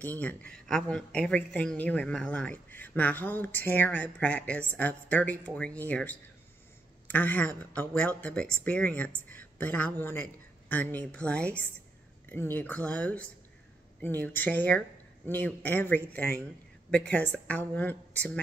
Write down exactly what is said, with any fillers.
again. I want everything new in my life. My whole tarot practice of thirty-four years, I have a wealth of experience, but I wanted a new place, new clothes, new chair, new everything, because I want to make